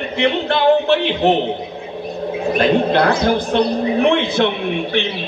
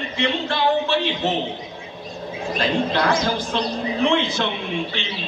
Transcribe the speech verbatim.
kiếm đao bẫy hổ, đánh cá theo sông nuôi trồng tìm